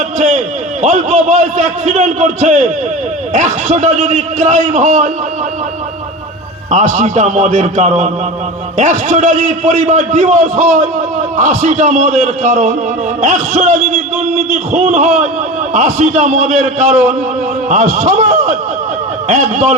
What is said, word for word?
যাচ্ছে, অল্প বয়সে অ্যাক্সিডেন্ট করছে, একশোটা যদি ক্রাইম হয় আশিটা মদের কারণ, একশোটা যদি পরিবার ডিভোর্স হয় আশিটা মদের কারণ, একশোটা যদি দুর্নীতি খুন হয় আশিটা মদের কারণ। আর সমাজ একদল